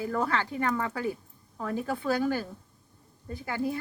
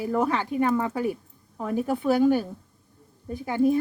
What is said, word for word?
โลหะที่นำมาผลิตอ๋อนี่ก็เฟืองหนึ่งรัชกาลที่